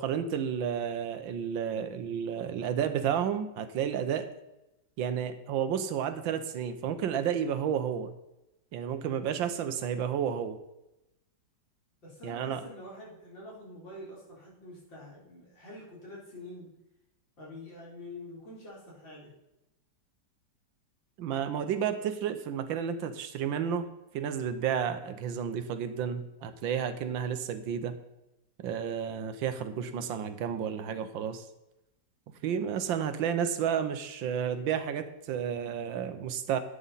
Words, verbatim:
قارنت ال ال ال الاداء بتاعهم، هتلاقي الاداء يعني هو بص هو عدى ثلاث سنين، فممكن الاداء يبقى هو هو، يعني ممكن ما يبقاش احسن بس هيبقى هو هو. بس انا يعني بحس ان انا واحد ان انا اخد موبايل اصلا حد مستع حلكه ثلاث سنين، ما بي يعني ما بيكونش احسن حاجه. ما ما هو دي بقى بتفرق في المكان اللي انت هتشتري منه. في ناس بتبيع اجهزه نظيفه جدا هتلاقيها كأنها لسه جديده، آه، فيها خربوش مثلا على الجنب ولا حاجه وخلاص. وفي مثلا هتلاقي ناس بقى مش آه، بتبيع حاجات آه، مست